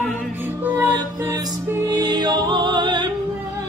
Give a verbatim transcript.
Let this be our